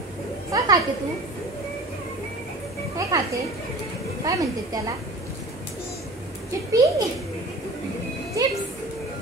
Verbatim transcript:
काय खाते तू? काय खाते? काय म्हणते त्याला? चिप्पी चिप्स